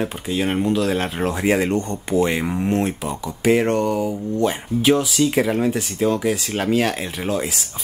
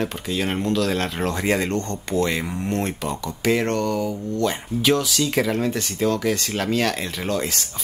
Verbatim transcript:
porque yo en el mundo de la relojería de lujo pues muy poco, pero bueno, yo sí que realmente, si tengo que decir la mía, el reloj es